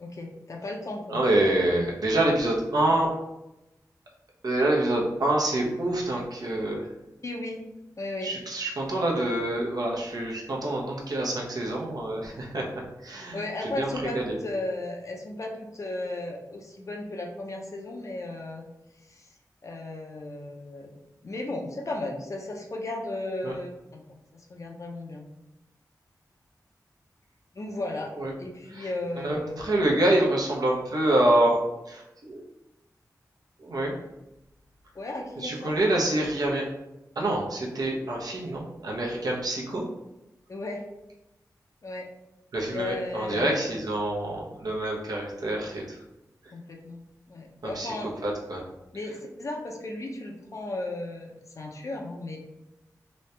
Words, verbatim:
Ok, t'as pas le temps Ah pour. ouais, déjà l'épisode un, déjà l'épisode un c'est ouf, donc euh, Oui, oui, oui, je, suis oui. je suis content là de, voilà, je suis, je suis content d'entendre qu'il y a cinq saisons, euh, Ouais, j'ai après, elles bien sont pas toutes, régalé. euh, elles sont pas toutes euh, aussi bonnes que la première saison, mais, euh, euh, mais bon, c'est pas mal. Ça, ça se regarde Ouais, euh, bien, quoi. Ça se regarde vraiment bien. Donc voilà. ouais. Et puis, euh, Après le gars il ressemble un peu à, ouais. ouais, à qui il Tu connais ressemble? la série Amé... Ah non, c'était un film, non? American Psycho? Ouais, ouais, Le film, amé- on ouais, dirait ouais, qu'ils ont le même caractère et tout. complètement. Ouais. Un Enfin, psychopathe, quoi. mais c'est bizarre parce que lui, tu le prends, euh, c'est un tueur, hein, mais